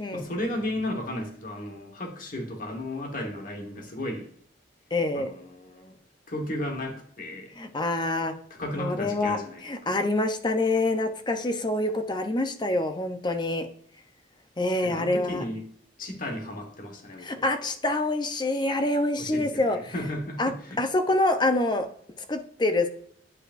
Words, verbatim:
まあ、それが原因なのか分かんないですけど、あの白州とかあの辺りのラインがすごいあのええ供給がなくてああ、高くなってた時期あるじこれはゃないですか。ありましたね。懐かしい。そういうことありましたよ。本当に。ええ、あでもあのれは。時チタにはまってましたね、僕。あ、チタ美味しい。あれ美味美味しいですよしいですよね。あ、あそこの、あの、作ってる